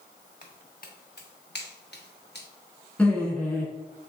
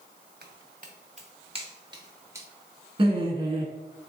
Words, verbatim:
Mm-hmm.